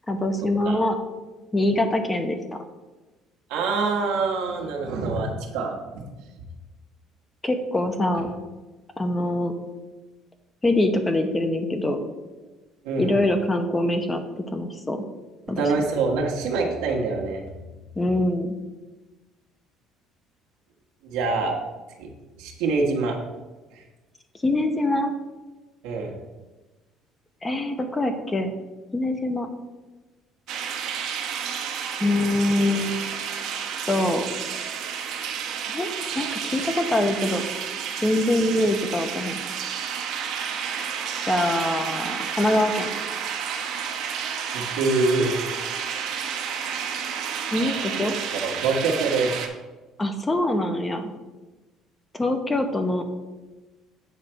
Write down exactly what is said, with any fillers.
鹿児島は新潟県でした。あー、なるほど、あっちか。結構さ、あの、フェリーとかで行ってるねんけど、いろいうん。ろ観光名所あって楽しそう。楽し楽しそそう。なんか島行きたいんだよね。う。うん。じゃあ、次。式根島。式根島。うん。えー、どこやっけ式根島。うーんと、え、なんか聞いたことあるけど、全然イメージがわからへん。じゃあ、神奈川県。ブー。んどこ。そう東京都です。あ、そうなんや。東京都の